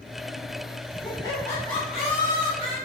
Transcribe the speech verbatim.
(no speech)